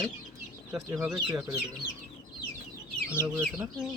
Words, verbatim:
Just এভাবে clear করে দেবেন। ভালোভাবে বুঝেছে না?